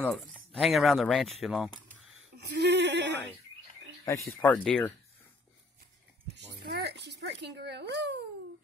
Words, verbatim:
hanging around the ranch too long. Why? I think she's part deer. She's part, she's part kangaroo. Woo!